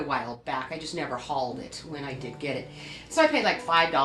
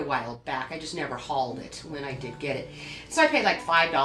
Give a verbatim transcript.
a while back. I just never hauled it when I did get it. So I paid like five dollars.